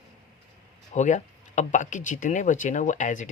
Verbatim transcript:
हो गया। अब बाकी जितने बचे ना वो एज इट